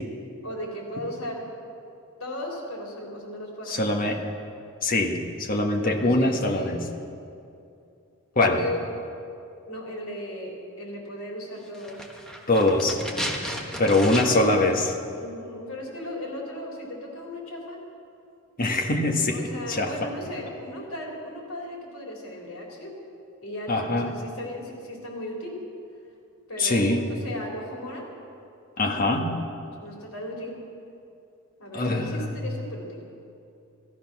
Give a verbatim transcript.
O de que puedo usar todos, pero solo, o sea, no los puedo mezclar. Solamente, sí, solamente No, pues una el sola vez. de, el ¿Cuál? de, no, el de, el de poder usar todos. Todos, pero una sola vez. Mm, pero es que lo- el otro, si te toca uno chafa, o Sí, sea, bueno, no chafa. sé, uno, tal, uno padre que podría ser el de Axio, y ya, o sea, sí Ajá, está bien, sí, sí está muy útil, pero no sé, sí, al ojo mora, ajá. no está tan útil. A ver, ese sí Ah, estaría súper útil.